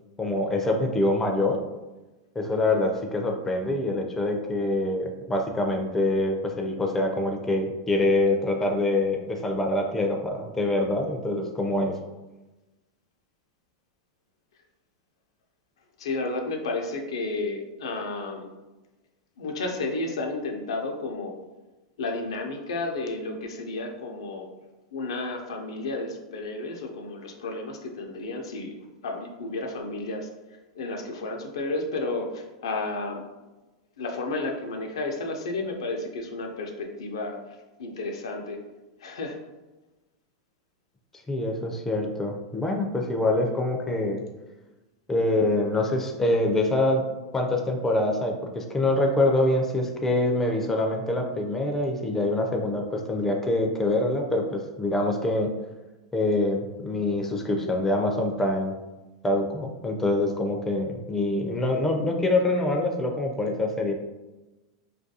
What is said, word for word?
como ese objetivo mayor. Eso la verdad sí que sorprende y el hecho de que básicamente pues el hijo sea como el que quiere tratar de, de salvar a la tierra de verdad, entonces como eso. Sí, la verdad me parece que ah, muchas series han intentado como la dinámica de lo que sería como una familia de superhéroes o como los problemas que tendrían si habri- hubiera familias en las que fueran superhéroes, pero ah, la forma en la que maneja esta la serie me parece que es una perspectiva interesante. Sí, eso es cierto. Bueno, pues igual es como que, eh, no sé, s- eh, de esas cuántas temporadas hay, porque es que no recuerdo bien si es que me vi solamente la primera y si ya hay una segunda, pues tendría que, que verla, pero pues digamos que eh, mi suscripción de Amazon Prime caducó, entonces es como que y no, no, no quiero renovarla solo como por esa serie.